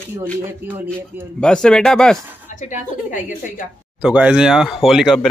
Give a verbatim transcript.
Happy Holi happy Holi happy Holi. बस से बेटा बस। अच्छा डांस करके दिखाइए सही का। तो गाइस यहाँ होली का